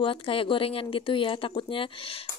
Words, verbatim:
buat kayak gorengan gitu ya, takutnya